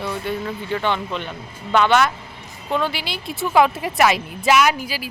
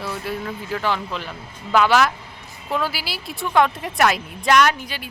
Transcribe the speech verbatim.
তো ওই জন্য ভিডিওটা অন করলাম। বাবা কোনো দিনই কিছু কারোর থেকে চায়নি, যা নিজের